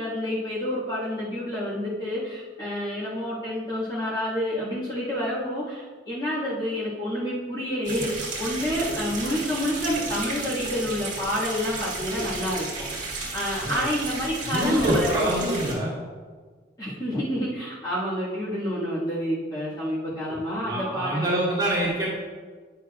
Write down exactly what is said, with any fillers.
அதுல இப்ப ஏதோ ஒரு பாடல் இந்த டியூட்ல வந்துட்டு, அ என்னமோ டென் தௌசண்ட் ஆறாது அப்படின்னு சொல்லிட்டு வரவும், என்னது அது எனக்கு ஒண்ணுமே புரியலையே! ஒண்ணு அ முழுக்க முழுக்க அந்த தமிழ் வரிகள் உள்ள பாடல்லாம் பார்த்தீங்கன்னா நல்லாருக்கும். அ ஆனா இந்த மாரி கலந்து வர ஆமாங்க. டியூடுன்னு ஒண்ணு வந்தது இப்ப சமீப காலமா. அந்த ஆமா. அந்த பாடல் அளவுக்கு தான் நான் இருக்கேன்.